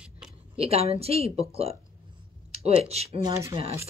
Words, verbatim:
your guarantee booklet, which reminds me, I